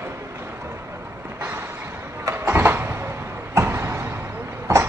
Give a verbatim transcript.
(no speech)